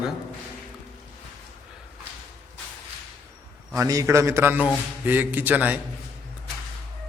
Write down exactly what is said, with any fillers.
आणि इकडं मित्रांनो हे किचन आहे.